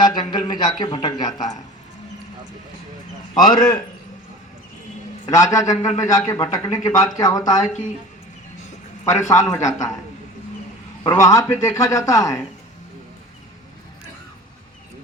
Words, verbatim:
जंगल में जाके भटक जाता है और राजा जंगल में जाके भटकने के बाद क्या होता है कि परेशान हो जाता है और वहां पे देखा जाता है